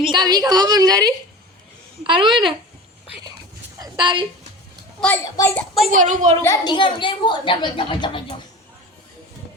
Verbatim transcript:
વિકા વિકા phone કરી આરું હે ને તારી બાય બાય બાય ઉપર ઉપર ઉપર